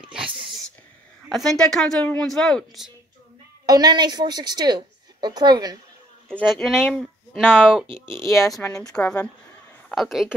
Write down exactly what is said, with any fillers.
Yes! I think that counts everyone's votes. Oh, nine eight four six two. Or Croven. Is that your name? No. Y yes, my name's Croven. Okay.